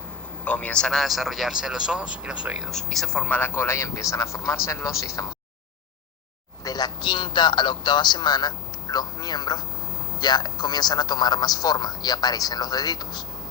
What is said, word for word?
Comienzan a desarrollarse los ojos y los oídos, y se forma la cola y empiezan a formarse los sístamos. De la quinta a la octava semana, los miembros ya comienzan a tomar más forma y aparecen los deditos.